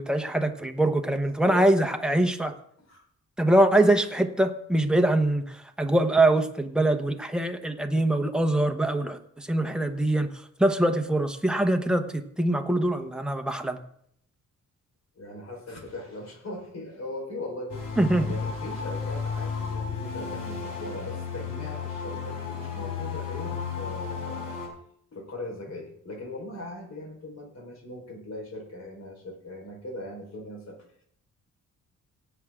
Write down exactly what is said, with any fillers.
تعيش حياتك في البرج وكلام من. طب انا عايز أح- اعيش في طب لو انا عايز اعيش في حته مش بعيد عن اجواء بقى وسط البلد والاحياء القديمه والازهر بقى والحسين والحتت دي، في نفس الوقت فرص في حاجه كده ت- تجمع كل دول، ولا انا بحلم؟ يعني حاسك بتحلم شوية. هو في والله يعني في شركات عادي، يعني في شركات مش مشهورة بس تجميع الشركات دي مش موجودة غير في في القرية الذكية. لكن والله عادي يعني، طول ما انت ماشي ممكن تلاقي شركة هنا شركة هنا كده، يعني الدنيا سهلة.